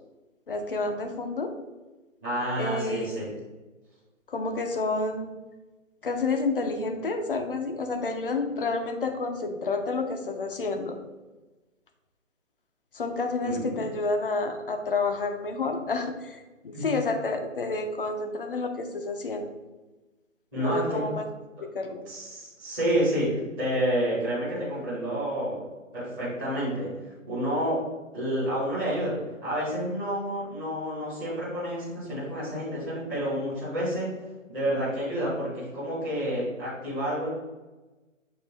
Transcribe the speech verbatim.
las que van de fondo, Ah, sí, eh, sí. como que son canciones inteligentes, algo así. O sea, te ayudan realmente a concentrarte en lo que estás haciendo. Son canciones que te Mm, ayudan a, a trabajar mejor. Sí, o sea, te, te concentran en lo que estás haciendo. No No sé cómo entiendo. más explicarlo. Sí, sí, te, créeme que te comprendo perfectamente. Uno, l- a uno le ayuda. A veces no, no, no siempre ponen esas canciones con esas intenciones, pero muchas veces de verdad que ayuda porque es como que activa algo